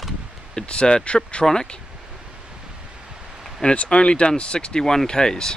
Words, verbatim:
It's uh, Triptronic, and it's only done sixty-one Ks.